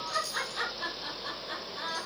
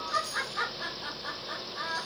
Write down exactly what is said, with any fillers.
(no speech)